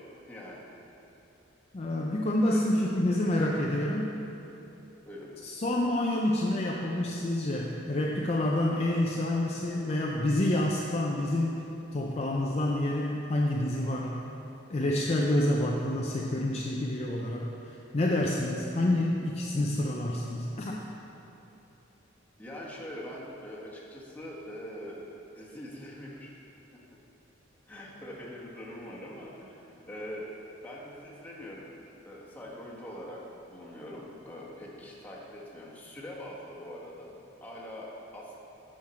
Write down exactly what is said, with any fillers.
Bir konuda sizin fikrinizi merak ediyorum. Buyurun. Son on yıl içinde yapılmış sizce replikalardan en iyisi hangisi veya bizi yansıtan, bizim toprağımızdan diyelim hangi dizi var? Eleştirel gözle baktığında sektörün içindeki biri olarak. Ne dersiniz? Hangi ikisini sıralarsınız? Yani şöyle, ben e, açıkçası e, dizi izlemiyorum. Öyle bir durum var ama e, ben dizi izlemiyorum. E, sadece oyuncu olarak bulunmuyorum. E, pek takip etmiyorum. Süre bazlı bu arada. Hala az